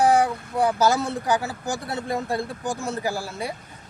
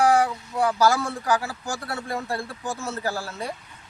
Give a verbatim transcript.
బలం మందు కాకుండా పూత కడుపులో ఏమైనా తగిలితే పూత మందుకి వెళ్ళాలండి.